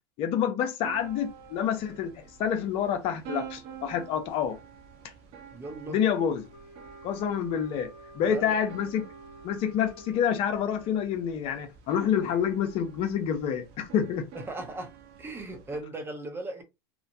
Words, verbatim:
يا دوبك بس عدت لمست السلف اللي ورا تحت ده، راحت قطعاه. يلا الدنيا باظت قسما بالله. بقيت قاعد ماسك ماسك نفسي كده مش عارف اروح فين واجي منين، يعني اروح للحلاق ماسك ماسك جفايه. انت خلي بالك